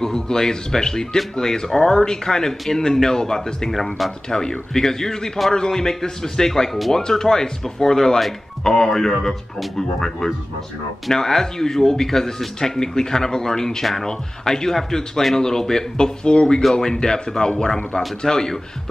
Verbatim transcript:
who glaze, especially dip glaze, are already kind of in the know about this thing that I'm about to tell you. Because usually potters only make this mistake like once or twice before they're like, oh yeah, that's probably why my glaze is messing up. Now, as usual, because this is technically kind of a learning channel, I do have to explain a little bit before we go in depth about what I'm about to tell you.